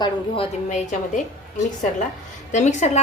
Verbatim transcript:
काढून घेऊ आधी याच्यामध्ये मिक्सरला. तर मिक्सरला